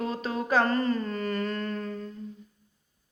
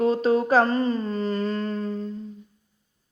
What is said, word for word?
కౌతుకం